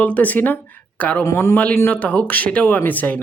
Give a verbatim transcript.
বলতেছি না, কারো মন মালিন্যতা হোক সেটাও আমি চাই না।